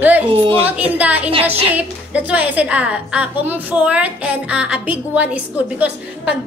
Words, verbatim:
It's good in the in the shape. That's why I said ah, uh, uh, comfort and uh, a big one is good because pag